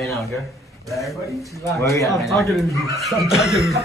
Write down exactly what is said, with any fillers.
Out here. Everybody? I'm talking to you. I'm talking to you.